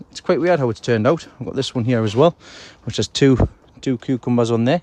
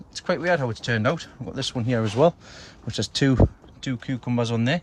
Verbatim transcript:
it's quite weird how it's turned out. I've got this one here as well, which has two two cucumbers on there.